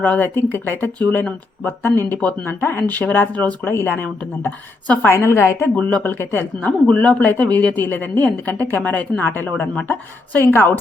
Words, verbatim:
రోజు అయితే ఇంక ఇక్కడైతే క్యూ లైన్ మొత్తం నిండిపోతుందంట. అండ్ శివరాత్రి రోజు కూడా ఇలానే ఉంటుందంట. సో ఫైనల్గా అయితే గుడి లోపలికి అయితే వెళ్తున్నాము. గుడి లోపల అయితే వీడియో తీయలేదండి, ఎందుకంటే కెమెరా అయితే నాట్ అలౌడ్ అనమాట. సో ఇంకా అవుట్